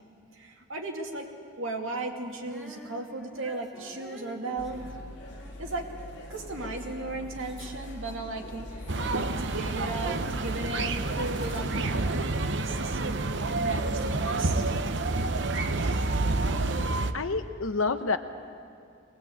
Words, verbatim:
Or they just like wear white and choose a colorful detail like the shoes or belt. It's like customizing your intention, but not like you want to give it up, to give it in, without I love that.